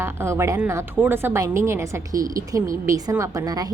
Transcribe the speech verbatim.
वड्यांना थोडंसं बाइंडिंग येण्यासाठी इथे मी बेसन वापरणार आहे.